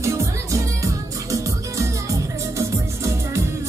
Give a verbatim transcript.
(no speech)